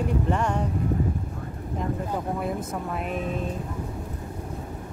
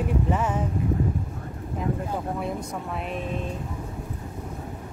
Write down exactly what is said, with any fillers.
Vlog. Ayan, dito ako ngayon sa may